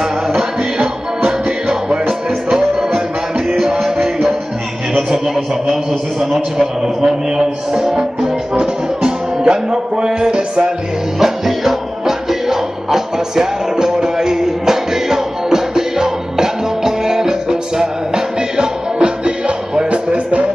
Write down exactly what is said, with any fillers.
Son los aplausos esta noche para los novios. Ya no puedes salir, bandido, bandido, a pasear por ahí, bandido, bandido. Ya no puedes gozar, bandido, bandido, pues te estoy